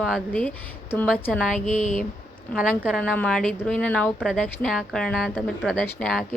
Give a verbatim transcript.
ಅಲ್ಲಿ ತುಂಬ ಚೆನ್ನಾಗಿ ಅಲಂಕಾರನ ಮಾಡಿದ್ರು. ಇನ್ನು ನಾವು ಪ್ರದಕ್ಷಿಣೆ ಹಾಕೋಣ ಅಂತಂದ್ಬಿಟ್ಟು ಪ್ರದಕ್ಷಿಣೆ ಹಾಕಿ